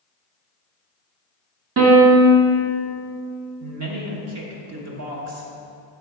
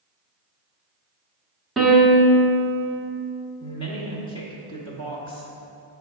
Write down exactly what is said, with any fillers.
Many have checked the box.